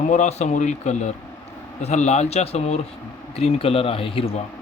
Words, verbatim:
समोरासमोरील colour, तसा लालच्या समोर green colour आहे हिरवा.